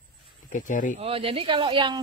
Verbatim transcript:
Tiga jari. Oh, jadi kalau yang